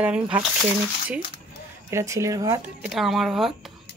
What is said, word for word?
আমি ভাত খেয়ে নিচ্ছি। এটা ছেলের ভাত, এটা আমার ভাত।